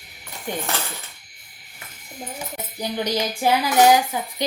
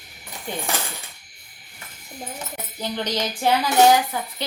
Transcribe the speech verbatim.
சரி, எங்களுடைய சேனலை சப்ஸ்கிரைப்